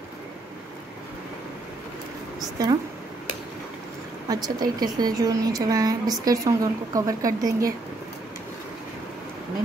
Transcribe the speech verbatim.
इस तरह अच्छे तरीके से जो नीचे में बिस्किट्स होंगे उनको कवर कर देंगे।